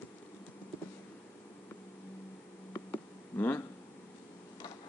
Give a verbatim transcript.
Né?